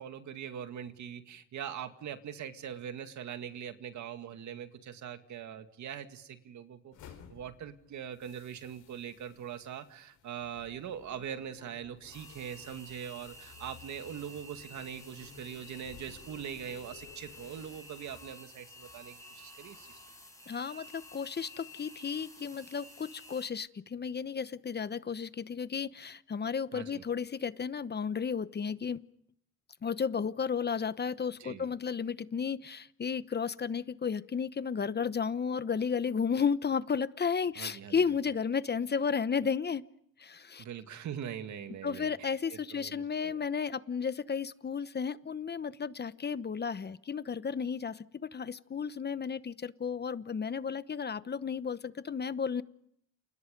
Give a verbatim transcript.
Follow करी है government की या आपने अपनी साइड से अवेयरनेस फैलाने के लिए अपने गाँव मोहल्ले में कुछ ऐसा क्या किया है जिससे कि लोगों को वाटर क कंज़र्वेशन को लेकर थोड़ा-सा अ, यू नो अवेयरनेस आए, लोग सीखें, समझें और आपने उन लोगों को सिखाने की कोशिश करी हो जिन्हें जो स्कूल नहीं गए हों, अशिक्षित हों, उन लोगों को भी आपने अपने साइड से बताने की कोशिश करी इस चीज़ को? हाँ, मतलब कोशिश तो की थी कि मतलब कुछ कोशिश की थी, मैं ये नहीं कह सकती ज़्यादा कोशिश की थी क्योंकि हमारे ऊपर हाँ भी जी। थोड़ी-सी कहते हैं ना बाउंड्री होती है कि और जो बहू का रोल आ जाता है तो उसको तो जी। मतलब लिमिट इतनी ही क्रॉस करने की कोई हक ही नहीं कि मैं घर-घर जाऊँ और गली-गली घूमूँ तो आपको लगता है हाँ जी, हाँ कि जी, हाँ मुझे जी। घर में चैन से वो रहने देंगे? बिल्कुल, नहीं, नहीं, तो नहीं, फिर नहीं। ऐसी ये सिचुएशन तो में सही मैंने अपने जैसे कई स्कूल्स हैं, उनमें मतलब जाके बोला है कि मैं घर-घर नहीं जा सकती बट हाँ, स्कूल्स में मैंने टीचर को और ब मैंने बोला कि अगर आप लोग नहीं बोल सकते तो मैं बोलने